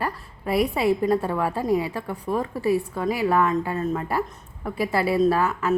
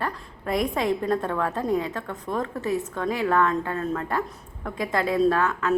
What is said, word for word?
Rice అయిపోయిన తర్వాత నేనైతే ఒక ఫోర్క్ తీసుకొని ఇలా అంటానన్నమాట. ఓకే, తడిందా అన్న